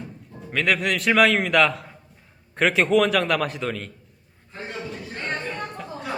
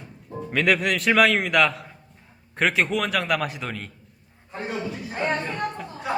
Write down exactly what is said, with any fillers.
민 대표님 실망입니다. 그렇게 호언장담 하시더니.